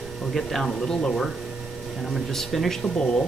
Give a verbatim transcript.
We'll get down a little lower, and I'm going to just finish the bowl.